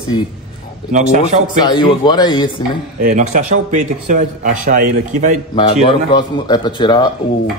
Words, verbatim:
Esse, na hora que você achar o peito saiu aqui, agora é esse, né? É, na hora que você achar o peito aqui, você vai achar ele aqui, vai Mas tirando agora o próximo é pra tirar o...